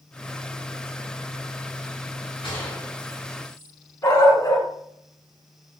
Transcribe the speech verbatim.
(no speech)